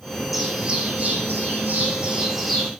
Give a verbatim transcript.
(no speech)